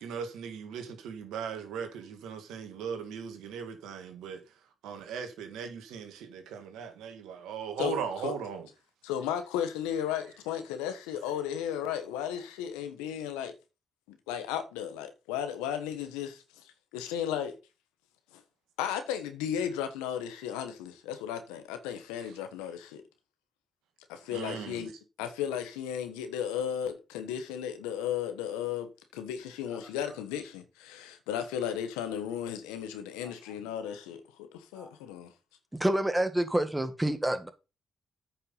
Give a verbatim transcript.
you know, that's the nigga you listen to, you buy his records, you feel what I'm saying? You love the music and everything, but on the aspect, now you seeing the shit that coming out, now you like, oh, hold so, on, so, hold on. So my question is, right, point, cause that shit old as hell, right? Why this shit ain't being like, like out there? Like, why, why niggas just, it seems like, I, I think the D A dropping all this shit, honestly. That's what I think. I think Fanny dropping all this shit. I feel mm. like she, I feel like she ain't get the uh condition that the uh the uh conviction she wants. She got a conviction, but I feel like they trying to ruin his image with the industry and all that shit. What the fuck? Hold on. Cause let me ask you a question, Pete. I,